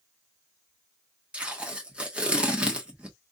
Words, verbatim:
(no speech)